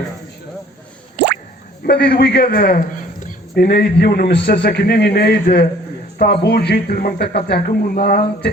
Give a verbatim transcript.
ما دي ويكاد ينايد يون مساسك نين ينايد طابو جيت المنطقه تاعكم ولا